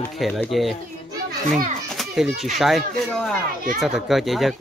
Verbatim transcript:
khẽ là gì mình thế là chỉ sai để cho thật cơ chế